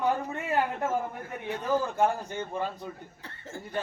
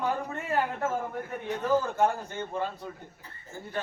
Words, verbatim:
மறுபடியும் என்கிட்ட வரும்போது சரி ஏதோ ஒரு கலகம் செய்ய போறான்னு சொல்லிட்டு